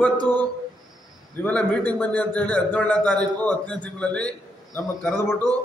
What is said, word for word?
ಇವತ್ತು ನೀವೆಲ್ಲ ಮೀಟಿಂಗ್ ಬನ್ನಿ ಅಂತ ಹೇಳಿ ಹದಿನೇಳನೇ ತಾರೀಕು ಹತ್ತನೇ ತಿಂಗಳಲ್ಲಿ ನಮಗೆ ಕರೆದುಬಿಟ್ಟು